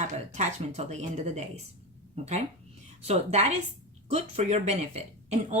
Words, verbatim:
have an attachment till the end of the days. Okay, so that is good for your benefit. And